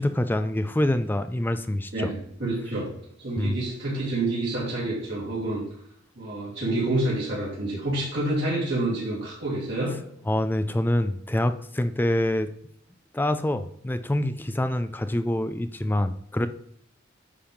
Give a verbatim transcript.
선택하지 않은 게 후회된다 이 말씀이시죠? 네. 그렇죠. 전기기 음. 특히 전기기사 자격증 혹은 뭐 전기공사기사라든지 혹시 그런 자격증은 지금 갖고 계세요? 아 네. 저는 대학생 때 따서 네 전기 기사는 가지고 있지만 그래